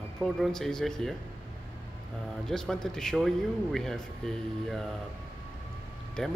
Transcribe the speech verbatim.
Pro Drones Asia here. Uh, just wanted to show you we have a uh, demo